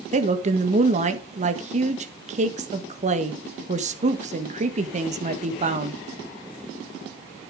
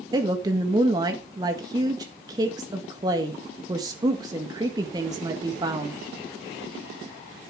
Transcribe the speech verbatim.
They looked in the moonlight like huge cakes of clay, where spooks and creepy things might be found.